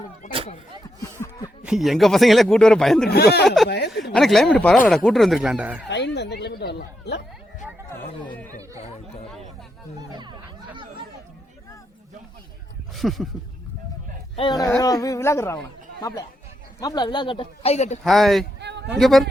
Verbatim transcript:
எங்க பசங்களே கூட்டு வர பயந்துட்டு இருக்கோம். ஆனா கிளைமேட் பரவாயில்லடா, கூட்டு வந்துருக்கலாம்டா. விழா கட்டுறான் மாப்பிள்ள மாப்பிள்ள விழா கட்டு. ஹாய் கட்டு. ஹாய். இங்க பாரு.